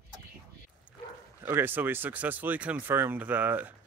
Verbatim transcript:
Okay, so we successfully confirmed that